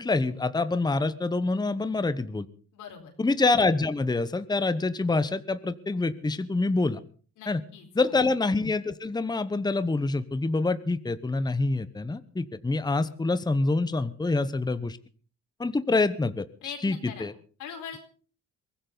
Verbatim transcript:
कुठलाही. आता आपण महाराष्ट्रात आहोत म्हणून आपण मराठीत बोलतो. बरोबर. तुम्ही ज्या राज्यामध्ये असाल, त्या राज्याची भाषा त्या प्रत्येक व्यक्तीशी तुम्ही बोला. आहे ना. नक्कीच. जर हो. त्याला नाही येत असेल, तर मग आपण त्याला बोलू शकतो, की "बाबा ठीक आहे, तुला नाही येत आहे ना, ठीक आहे. मी आज तुला समजावून सांगतो ह्या सगळ्या गोष्टी. पण तू प्रयत्न कर. प्रयत्न शिक करा. इथे." हळू-हळू